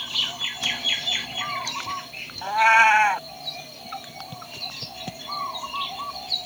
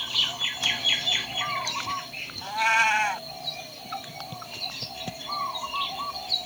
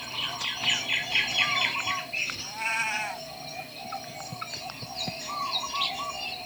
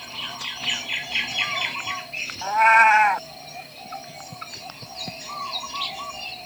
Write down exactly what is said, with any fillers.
(no speech)